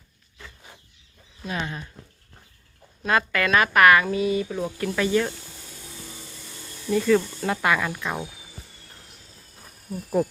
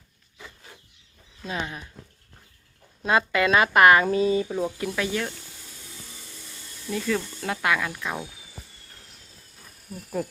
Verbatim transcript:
น่ะค่ะหน้าแต่หน้าต่างมีปลวกกินไปเยอะนี่คือหน้าต่างอันเก่ากบ